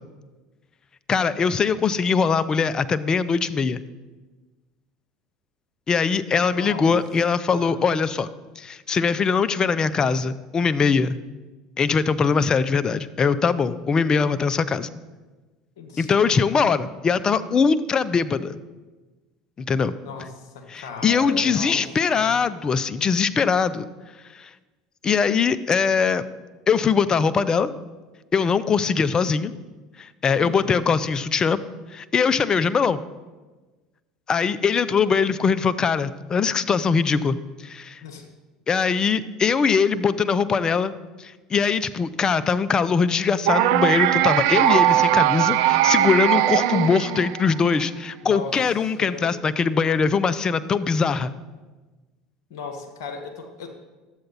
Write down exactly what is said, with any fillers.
Cara, eu sei que eu consegui enrolar a mulher até meia-noite e meia. E aí ela me ligou e ela falou, olha só, se minha filha não estiver na minha casa uma e meia, a gente vai ter um problema sério de verdade. Aí eu, tá bom, uma e meia ela vai estar na sua casa. Então eu tinha uma hora e ela tava ultra bêbada. Entendeu? Nossa, cara. E eu desesperado, assim, desesperado. E aí é, eu fui botar a roupa dela, eu não conseguia sozinho. É, eu botei o calcinho e o sutiã e eu chamei o Jamelão. Aí ele entrou no banheiro, ele ficou rindo e falou, cara, olha que situação ridícula. E aí eu e ele botando a roupa nela. E aí, tipo, cara, tava um calor desgraçado no banheiro. Então tava eu e ele sem camisa, segurando um corpo morto entre os dois. Qualquer um que entrasse naquele banheiro ia ver uma cena tão bizarra. Nossa, cara, eu tô... Eu...